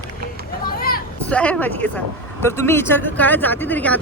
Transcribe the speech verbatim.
आहे माझी केसा तर तुम्ही विचार काय जाते तरी घ्या